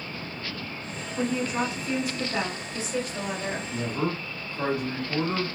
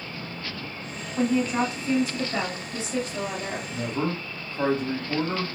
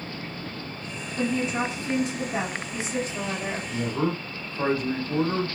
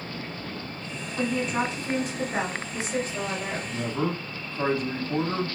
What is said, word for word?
When he had dropped again to the bed, he said to the letter, "Never," cried the reporter.